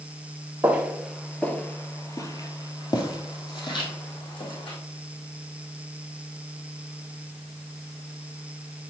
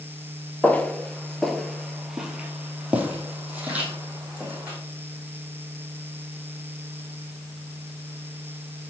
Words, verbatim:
(no speech)